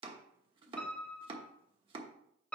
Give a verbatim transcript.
(no speech)